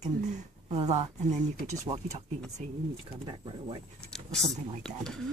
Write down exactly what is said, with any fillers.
and mm-hmm. blah, blah, blah, and then you could just walkie-talkie and say you need to come back right away, or something like that.